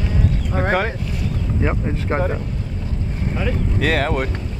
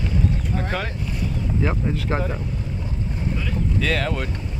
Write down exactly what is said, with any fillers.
All right. Cut it? Yep, I just got cut that it. one. Cut it? Yeah, I would.